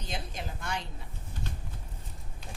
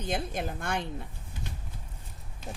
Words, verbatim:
L L nine.